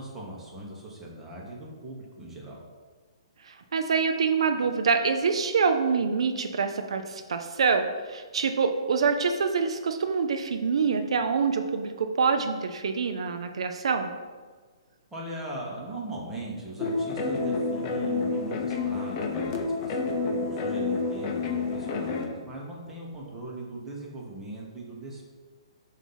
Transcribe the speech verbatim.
transformações da sociedade e do público em geral. Mas aí eu tenho uma dúvida, existe algum limite para essa participação? Tipo, os artistas eles costumam definir até onde o público pode interferir na, na criação? Olha, normalmente os artistas definem limites claros para a participação, como sugerir temas ou direcionamentos, mas mantêm o controle do desenvolvimento e do desfile.